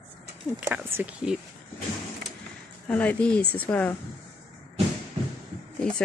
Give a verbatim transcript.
The cats are cute. I like these as well. These are